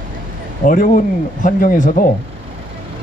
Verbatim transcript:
어려운 환경에서도